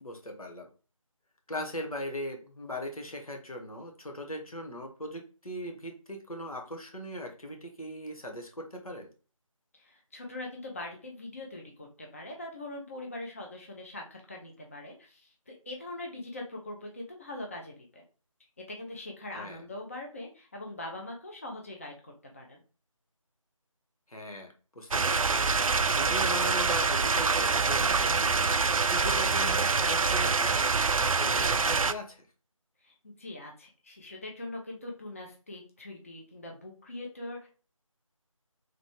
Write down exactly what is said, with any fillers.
বুঝতে পারলাম। ক্লাসের বাইরে বাড়িতে শেখার জন্য ছোটদের জন্য প্রযুক্তি ভিত্তিক কোনো আকর্ষণীয় অ্যাক্টিভিটি কি সাজেস্ট করতে পারেন? ছোটরা কিন্তু বাড়িতে ভিডিও তৈরি করতে পারে বা ধরুন পরিবারের সদস্যদের সাক্ষাৎকার নিতে পারে। তো এ ধরনের ডিজিটাল প্রকল্প কিন্তু ভালো কাজে দিবে। এতে কিন্তু শেখার হ্যাঁ, আনন্দও বাড়বে এবং বাবা মাকেও সহজে গাইড করতে পারেন। হ্যাঁ, বুঝতে পারলাম। ভিডিও বানানো বা ডিজিটাল প্রকল্প শেখার কি কোনো কোনো আকর্ষণীয় পদ্ধতি আছে? জি আছে, শিশুদের জন্য কিন্তু টুনাস্টিক, থ্রি ডি কিংবা বুক ক্রিয়েটর